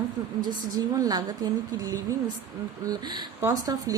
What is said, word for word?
जिस जीवन लागत यानी कि लिविंग कॉस्ट ऑफ